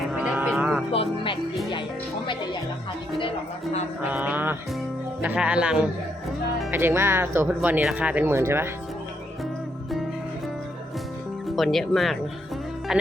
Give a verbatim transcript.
ไม่ได้เป็นฟุตบอลแมตช์ใหญ่ๆเพราะแมตช์ใหญ่ๆราคานี้ไม่ได้หรอกราคาอ๋อราคาอลังหมายถึงว่าตัวฟุตบอลนี่ราคาเป็นหมื่นใช่ปะคนเยอะมากนะ